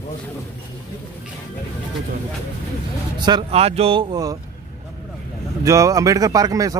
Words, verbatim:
sir आज जो जो अंबेडकर पार्क में सब